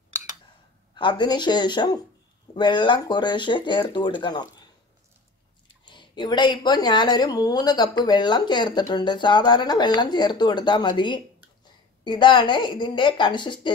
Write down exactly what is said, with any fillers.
അതിനുശേഷം വെള്ളം കുറേശ്ശെ ചേർത്ത് കൊടുക്കണം. ഇവിടെ ഇപ്പോൾ ഞാനൊരു മൂന്ന് കപ്പ് വെള്ളം ചേർത്തിട്ടുണ്ട്. സാധാരണ വെള്ളം ചേർത്ത് കൊടുത്താൽ മതി. ഇതാണ് ഇതിൻ്റെ കൺസിസ്റ്റൻസി.